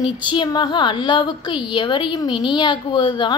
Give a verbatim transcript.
நிச்சயமாக அல்லாஹ்வுக்கு எவரையும் இணையாக்குவதுதான்